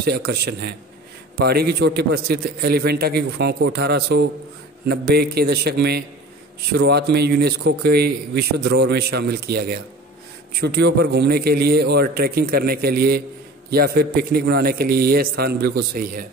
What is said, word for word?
से आकर्षण है। पहाड़ी की चोटी पर स्थित एलिफेंटा की गुफाओं को अठारह सौ नब्बे के दशक में शुरुआत में यूनेस्को के विश्व धरोहर में शामिल किया गया। छुट्टियों पर घूमने के लिए और ट्रैकिंग करने के लिए या फिर पिकनिक मनाने के लिए यह स्थान बिल्कुल सही है।